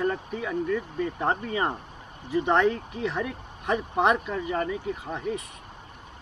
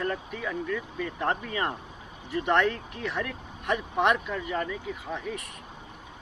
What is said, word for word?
लगती अनगिनत बेताबियाँ, जुदाई की हर एक हद पार कर जाने की ख्वाहिश,